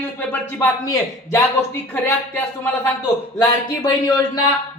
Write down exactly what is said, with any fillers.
न्यूजपेपरची बातमी आहे. ज्या गोष्टी खऱ्या त्याच तुम्हाला सांगतो. लाडकी बहीण योजना